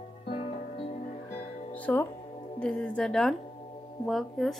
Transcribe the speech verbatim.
So this is the done work is